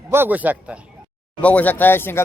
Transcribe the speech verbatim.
बघू शकता बघू शकता या शिंगा